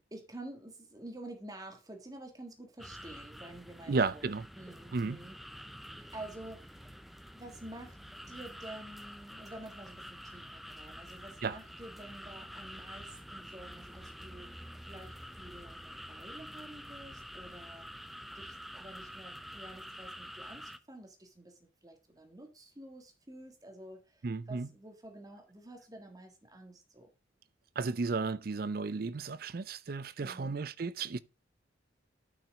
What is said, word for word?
Ich kann es nicht unbedingt nachvollziehen, aber ich kann es gut verstehen, sagen wir mal Ja, so. genau. Mhm, Mhm. mhm. Also, was macht dir denn also, wenn wir mal so 'n bisschen tiefer graben, also, was Ja. macht dir denn da am meisten Sorgen? Also, dass du vielleicht die Langeweile haben wirst oder dich aber nicht mehr ja, nichts weißt, mit dir anzufangen, dass du dich so 'n bisschen vielleicht sogar nutzlos fühlst? Also, Mhm, was mhm. wovor genau wovor hast du denn am meisten Angst so? Also, dieser dieser neue Lebensabschnitt, der f der vor Mhm. mir steht, ich